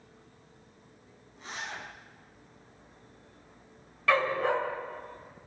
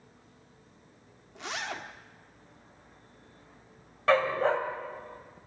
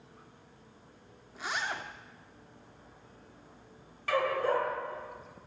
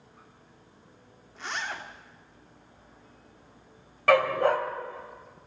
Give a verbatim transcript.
(no speech)